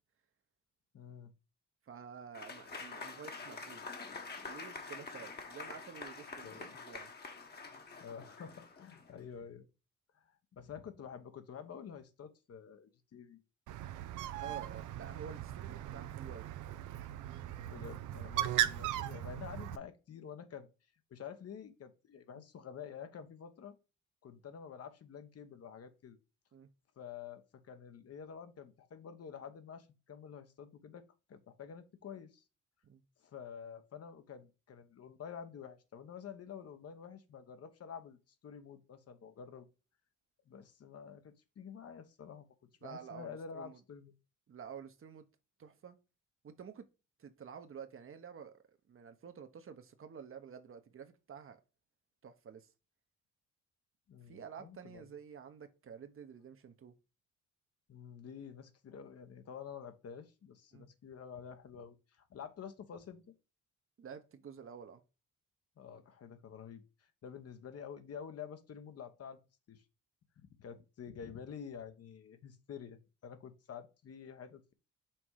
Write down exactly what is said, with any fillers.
امم. ف الفايبس مظبوط. ليه الثلاثة زي ما عشان يبص كده. آه. ايوه ايوه. بس انا كنت بحب كنت بحب اقول الهايستات في جي تي في. اه اه لا هو الستوري بتاع حلو قوي بجد. يعني مع انها قعدت معايا كتير وانا كان مش عارف ليه كانت يعني بحسه غباء. يعني أنا كان في فتره كنت انا ما بلعبش بلان كيبل وحاجات كده. ف... فكان ال... هي طبعا كانت بتحتاج برضه الى حد ما عشان تكمل هايستات وكده كانت محتاجه نت كويس. ف... فانا كان كان الاونلاين عندي وحش. طب انا مثلا ليه لو الاونلاين وحش ما اجربش العب الستوري مود مثلا واجرب. بس ما كانتش بتيجي معايا الصراحه. ما كنتش لا بحس لا ان انا اول قادر ستوري العب مود ستوري مود. لا اول ستوري مود تحفه. وانت ممكن ت- تلعبه دلوقتي. يعني هي اللعبه من ألفين وتلتاشر بس قبل اللعبه لغايه دلوقتي الجرافيك بتاعها تحفه لسه. في مم، العاب ممكن تانية والله. زي عندك Red Dead Redemption تو. مم، دي ناس كتير قوي يعني. طبعا انا ما لعبتهاش بس مم. ناس كتير قوي عليها حلوه قوي. لعبت لاست اوف اس انت؟ لعبت الجزء الاول اه. اه ده كان رهيب. ده بالنسبه لي أول دي اول لعبه ستوري مود لعبتها على البلاي ستيشن. كانت جايبه لي يعني هستيريا. انا كنت ساعات في حتت